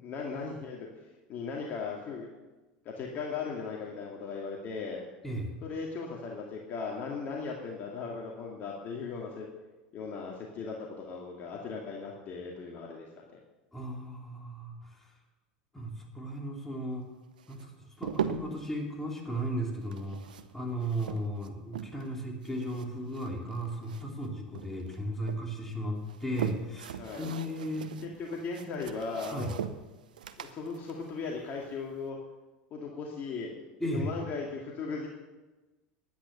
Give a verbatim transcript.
な、何に何か負が欠陥があるんじゃないかみたいなことが言われて、ええ、それで調査された結果、何、何やってんだ、ダーゴラポンダっていうようなせ、ような設定だったことがが明らかになってという流れでしたね。ああ、あのそこら辺のその、なんですか、ちょっとあまり私詳しくないんですけども、あのー、機体の設計上の不具合がそのふたつの事故で顕在化してしまって、はい、結局現在は、はい、ソフトウェアで改修を施し、ええ、万が一不測